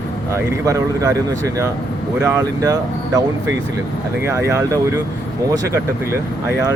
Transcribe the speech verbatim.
എനിക്ക് പറയാനുള്ളൊരു കാര്യം എന്ന് വെച്ച് കഴിഞ്ഞാൽ ഒരാളിൻ്റെ ഡൗൺ ഫേസിൽ അല്ലെങ്കിൽ അയാളുടെ ഒരു മോശഘട്ടത്തിൽ അയാൾ